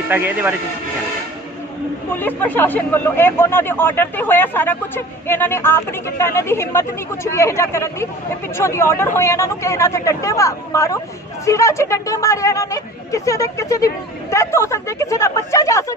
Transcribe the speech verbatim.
ਕੀਤਾ ਗਿਆ ਇਹਦੇ ਬਾਰੇ ਤੁਸੀਂ ਕੀ ਕਹਿਣਾ? पुलिस प्रशासन वालों ये उन्होंने ऑर्डर ते होया सारा कुछ, इन्होंने आप नहीं किया, इन्हों की हिम्मत नहीं कुछ भी यह करन दी। ये पिछों दी ऑर्डर होया इन्हों कि इन्हों ते डंडे मारो, सिरा च डंडे मारे इन्होंने, किसी दे किसी दी डेथ हो सकती, किसी का बच्चा जा सकता।